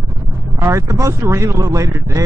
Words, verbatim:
Alright, it's supposed to rain a little later today.